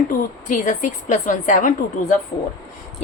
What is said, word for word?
To three ज़ा six plus one seven, to to ज़ा four.